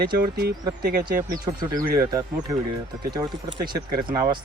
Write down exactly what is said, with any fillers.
त्याच्यावरती प्रत्येकाचे आपले छोटे छोटे व्हिडिओ येतात, मोठे व्हिडिओ येतात, त्याच्यावरती प्रत्येक शेतकऱ्याचं नाव असतं.